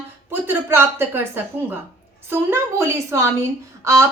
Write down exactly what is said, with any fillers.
पुत्र प्राप्त कर सकूंगा। सुमना बोली, स्वामी आप